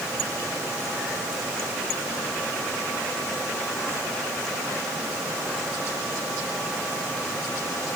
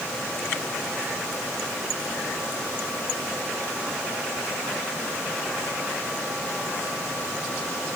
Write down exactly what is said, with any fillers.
(no speech)